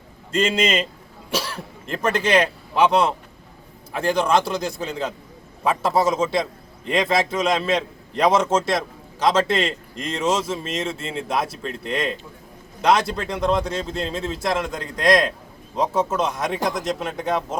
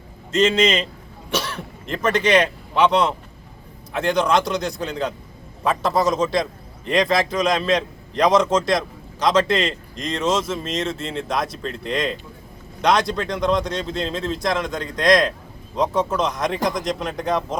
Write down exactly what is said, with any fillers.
దీన్ని ఇప్పటికే పాపం అదేదో రాత్రులు తీసుకెళ్ళింది కాదు, పట్టపగలు కొట్టారు, ఏ ఫ్యాక్టరీలో అమ్మారు, ఎవరు కొట్టారు. కాబట్టి ఈరోజు మీరు దీన్ని దాచిపెడితే దాచిపెట్టిన తర్వాత రేపు దీని మీద విచారణ జరిగితే ఒక్కొక్కడు హరికథ చెప్పినట్టుగా బుర్ర